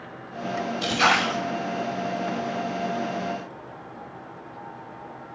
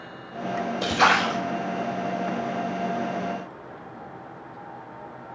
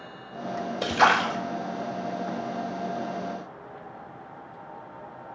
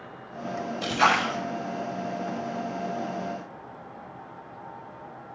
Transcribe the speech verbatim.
(no speech)